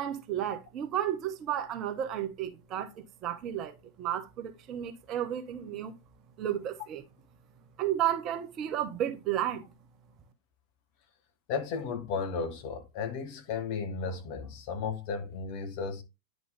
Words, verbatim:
Times lag. You can't just buy another antique that's exactly like it. Mass production makes everything new look the same. And that can feel a bit bland. That's a good point also. Antiques can be investments. Some of them increases